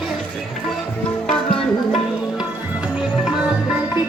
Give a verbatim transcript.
(no speech)